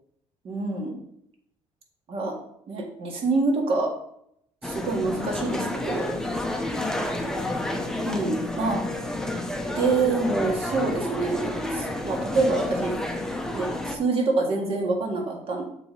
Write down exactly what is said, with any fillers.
うん。あら、ね、リスニングとかすごい難しいですね。うん、まあ、でもそうですね。まあ、例えば私、数字とか全然分かんなかった